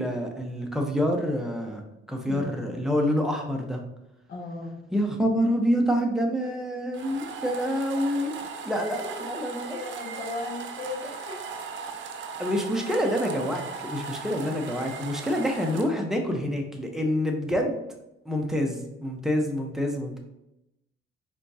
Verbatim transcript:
الكافيار إمم. كافيار اللي هو لونه أحمر ده. آه. يا خبر أبيض على الجمال! يا لهوي! لأ، لأ، لأ، لا، لا، لا. مش مشكلة إن أنا أجوّعِك، مش مشكلة إن أنا أجوّعِك، المشكلة إن إحنا نروح ناكل هناك، لإن بجد ممتاز، ممتاز، ممتاز، ممت